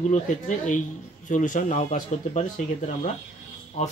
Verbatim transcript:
গুলোর ক্ষেত্রে এই সলিউশন নাও কাজ করতে পারে, সেই ক্ষেত্রে আমরা